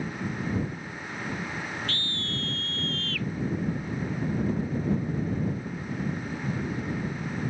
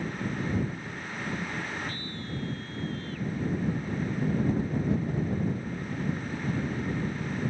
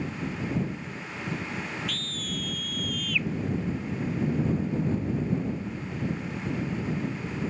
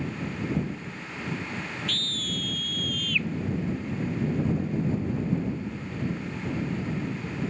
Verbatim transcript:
(no speech)